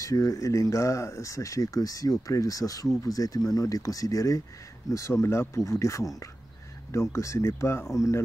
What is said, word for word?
Monsieur Elenga, sachez que si auprès de Sassou vous êtes maintenant déconsidéré, nous sommes là pour vous défendre. Donc ce n'est pas en menant